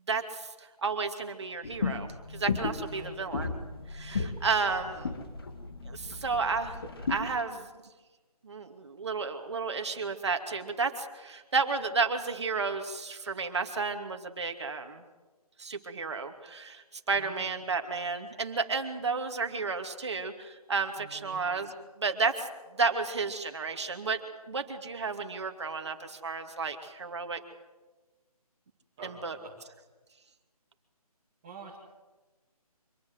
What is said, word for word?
that's always gonna be your hero, 'cause that can also be the villain. Um, so I I have mm, little little issue with that too, but that's that were the that was the heroes for me. My son was a big um, superhero, Spider-Man, Batman, and the, and those are heroes too, um, fictionalized. But that's that was his generation. What what did you have when you were growing up as far as like heroic in Uh, books? well,